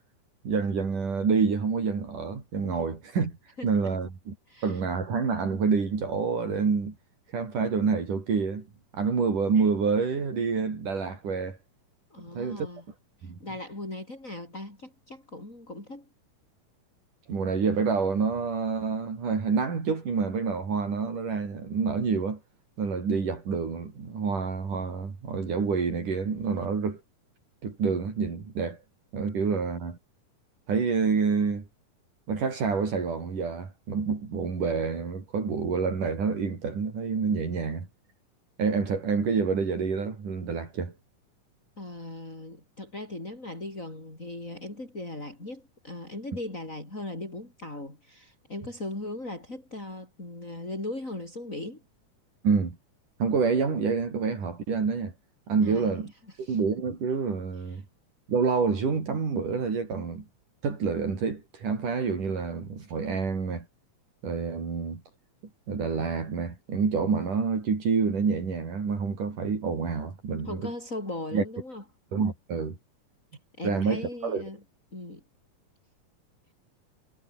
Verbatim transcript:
dân dân ờ, đi chứ không có dân ở, dân ngồi. Nên là tuần nào tháng nào anh cũng phải đi những chỗ để anh khám phá chỗ này chỗ kia. Anh cũng mưa vừa mưa với đi Đà Lạt về, Ồ, thấy thích. Đà Lạt mùa này thế nào ta? Chắc chắc cũng cũng thích. Mùa này giờ bắt đầu nó hơi, hơi nắng chút, nhưng mà bắt đầu hoa nó nó ra, nó nở nhiều á, nên là đi dọc đường hoa hoa hoa dã quỳ này kia nó nở rực rực đường á, nhìn đẹp. Nó kiểu là thấy ờ, nó khác xa với Sài Gòn bây giờ, nó bộn bề, có bụi qua lên này thấy nó yên tĩnh, thấy nó nhẹ nhàng á. em em thật em cái gì mà bây giờ đi đó lên Đà Lạt chưa? Ờ, thật ra thì nếu mà đi gần thì em thích đi Đà Lạt nhất. Ờ, em thích đi Đà Lạt hơn là đi Vũng Tàu. Em có xu hướng là thích ờ, lên núi hơn là xuống biển. Ừ, không có vẻ giống vậy, có vẻ hợp với anh đó nha. Anh kiểu là À, xuống biển nó kiểu là lâu lâu thì xuống tắm bữa thôi, chứ còn thích là anh thích khám phá, ví dụ như là Hội An nè, rồi um, Đà Lạt nè, những chỗ mà nó chill chill, nó nhẹ nhàng á, mà không có phải ồn ào á. Mình không không thích có xô bồ nghe. lắm đúng không? Đúng không? Ừ, Em ra mấy chỗ đó thấy thì ờ, ừ,